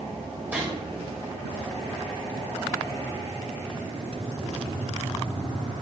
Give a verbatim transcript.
(no speech)